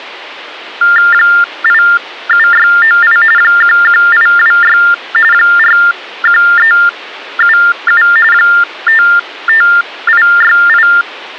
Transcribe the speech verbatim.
(no speech)